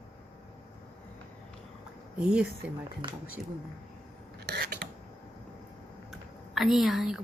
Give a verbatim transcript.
에이에스엠알 된다고 씹으면. 아니야, 이거